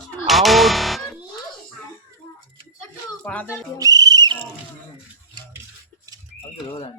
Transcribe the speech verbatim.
Out. Padel.